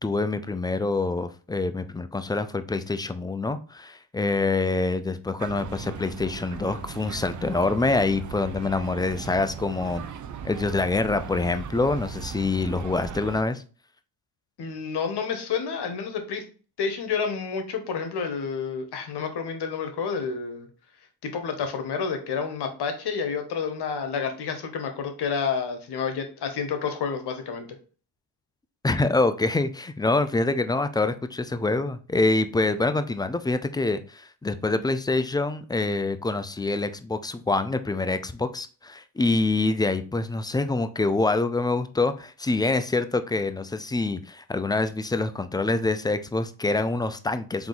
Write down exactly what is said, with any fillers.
tuve mi primero, eh, mi primer consola fue el PlayStation uno. Eh, después cuando me pasé a PlayStation dos fue un salto enorme. Ahí fue donde me enamoré de sagas como El Dios de la Guerra, por ejemplo. No sé si lo jugaste alguna vez. No, no me suena, al menos de PlayStation yo era mucho, por ejemplo, el... ah, no me acuerdo bien del nombre del juego, del tipo plataformero, de que era un mapache y había otro de una lagartija azul que me acuerdo que era, se llamaba Jet, así entre otros juegos, básicamente. Ok, no, fíjate que no, hasta ahora escucho ese juego. Eh, y pues bueno, continuando, fíjate que después de PlayStation eh, conocí el Xbox One, el primer Xbox, y de ahí pues no sé, como que hubo algo que me gustó. Si bien es cierto que no sé si alguna vez viste los controles de ese Xbox que eran unos tanques,